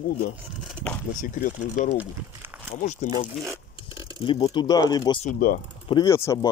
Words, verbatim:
Да, на секретную дорогу. А может и могу. Либо туда, либо сюда. Привет, собака.